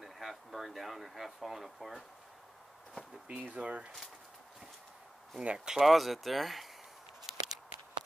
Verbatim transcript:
half burned down or half fallen apart. The bees are in that closet there.